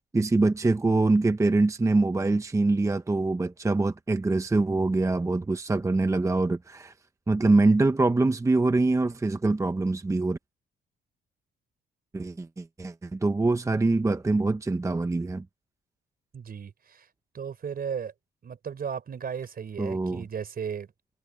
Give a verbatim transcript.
किसी बच्चे को उनके पेरेंट्स ने मोबाइल छीन लिया तो वो बच्चा बहुत एग्रेसिव हो गया, बहुत गुस्सा करने लगा, और मतलब मेंटल प्रॉब्लम्स भी हो रही हैं और फिजिकल प्रॉब्लम्स भी हो रही हैं। तो वो सारी बातें बहुत चिंता वाली हैं। जी। तो फिर अ, मतलब जो आपने कहा ये सही है कि तो जैसे